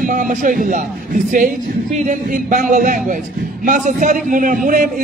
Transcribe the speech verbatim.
Mashoidullah, the sage, freedom in Bangla language. Master Sadiq Munir Munem